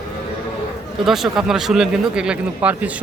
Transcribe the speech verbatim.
তো দর্শক আপনারা শুনলেন কিন্তু এগুলা কিন্তু পার পিস